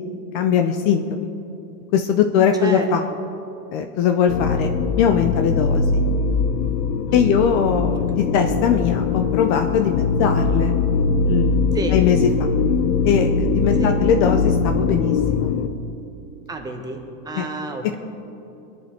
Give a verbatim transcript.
Cambia i sintomi. Questo dottore cosa fa? Certo. Ehm, cosa vuol fare? Mi aumenta le dosi. E io di testa mia ho provato a dimezzarle, mhmm, sei Sì. mesi fa e dimezzate Sì. le dosi stavo benissimo. Ah vedi? Eh, Ah, e okay.